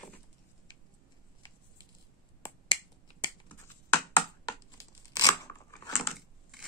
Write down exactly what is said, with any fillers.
(no speech)